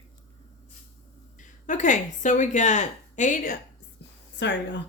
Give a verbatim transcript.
Okay, so we got eight, sorry y'all,